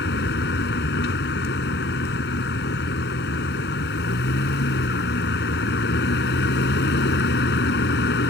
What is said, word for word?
(no speech)